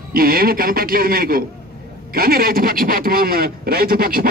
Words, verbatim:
ఇవేమీ కనపట్లేదు మీకు. కానీ రైతు పక్షపాతమా రైతు పక్షపాతం